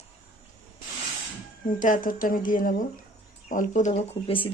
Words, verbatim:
এটা এতটা আমি দিয়ে নেব, অল্প দেবো, খুব বেশি